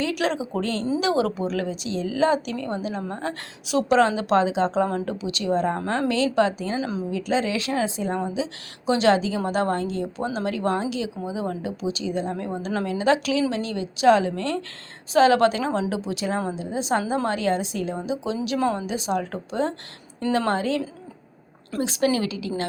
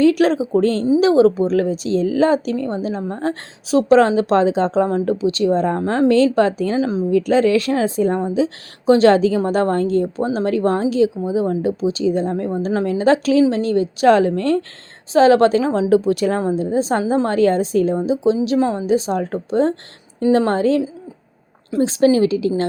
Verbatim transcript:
வீட்டில் இருக்கக்கூடிய இந்த ஒரு பொருளை வச்சு எல்லாத்தையுமே வந்து நம்ம சூப்பராக வந்து பாதுகாக்கலாம். வந்துட்டு பூச்சி வராமல். மெயின் பார்த்தீங்கன்னா நம்ம வீட்டில் ரேஷன் அரிசிலாம் வந்து கொஞ்சம் அதிகமாக தான் வாங்கி வைப்போம். அந்த மாதிரி வாங்கி வைக்கும் போது வந்துட்டு பூச்சி இதெல்லாமே வந்து நம்ம என்ன தான் க்ளீன் பண்ணி வச்சாலுமே ஸோ அதில் பார்த்திங்கன்னா வண்டு பூச்சிலாம் வந்துடுது. ஸோ அந்த மாதிரி அரிசியில் வந்து கொஞ்சமாக வந்து சால்ட் உப்பு இந்த மாதிரி மிக்ஸ் பண்ணி விட்டுட்டிங்கன்னா